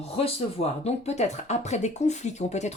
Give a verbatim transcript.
recevoir. Donc peut-être après des conflits qui ont peut-être